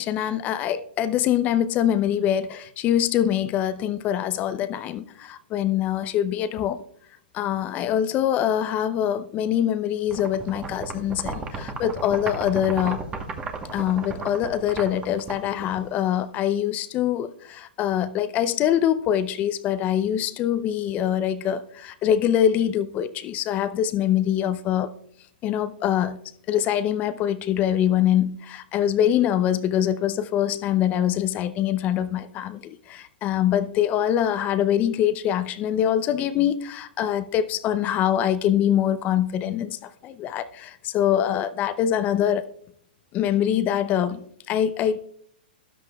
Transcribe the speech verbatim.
and uh, I, at the same time it's a memory where she used to make a thing for us all the time when uh, she would be at home. uh, I also uh, have uh, many memories uh, with my cousins and with all the other uh, um, with all the other relatives that I have. uh, I used to uh, like I still do poetries, but I used to be uh, like uh, regularly do poetry. So I have this memory of uh, you know uh, reciting my poetry to everyone, and I was very nervous because it was the first time that I was reciting in front of my family. Uh, but they all uh, had a very great reaction, and they also gave me uh, tips on how I can be more confident and stuff like that. So uh, that is another memory that um, I, I